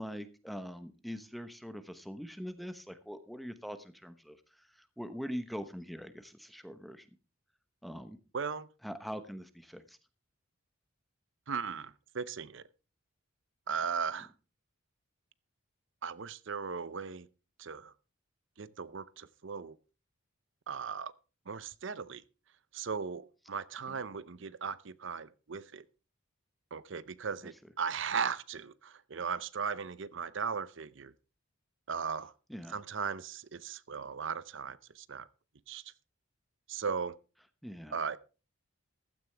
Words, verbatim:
Like, um, is there sort of a solution to this? Like, what what are your thoughts in terms of where where do you go from here? I guess it's a short version. Um, Well, how how can this be fixed? hmm, fixing it. Uh, I wish there were a way to get the work to flow uh, more steadily, so my Okay, time wouldn't get occupied with it. Okay, because I it see. I have to. You know, I'm striving to get my dollar figure. Uh, Yeah, Sometimes it's well, a lot of times it's not reached. So yeah, uh,